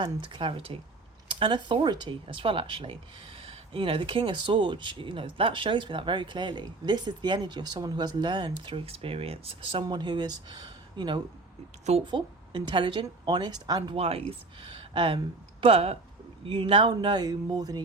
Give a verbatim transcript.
and clarity and authority as well, actually. You know, the King of Swords, you know, that shows me that very clearly. This is the energy of someone who has learned through experience, someone who is, you know, thoughtful, intelligent, honest and wise. Um, but you now know more than you